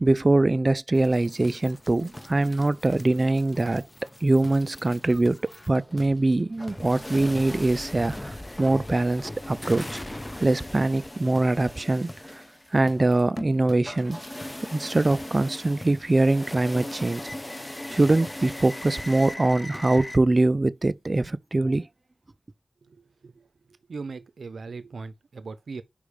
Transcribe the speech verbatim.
before industrialization too. I'm not uh, denying that humans contribute, but maybe what we need is a more balanced approach, less panic, more adaptation and uh, innovation. Instead of constantly fearing climate change, shouldn't we focus more on how to live with it effectively? You make a valid point about fear.